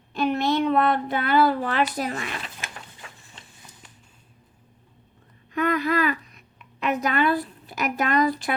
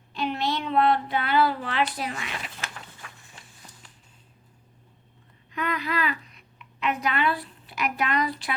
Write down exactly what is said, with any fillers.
And meanwhile, Donald watched and laughed. Ha ha! As Donald, as Donald chuckled.